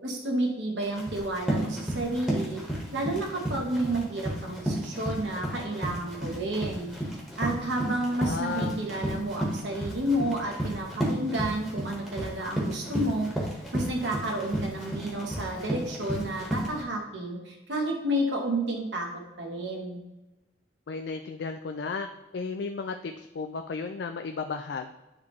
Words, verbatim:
mas tumitibay ang tiwala mo sa sarili, lalo na kapag may mahirap kang desisyon na kailangang gawin. At habang mas Ah, nakikilala mo ang sarili mo at pinapakinggan kung ano talaga ang gusto mo, mas nagkakaroon ka ng linaw sa direksyon na tatahakin kahit may kaunting takot pa rin. may naintindihan ko na. Eh, may mga tips po ba kayo na maibabahagi?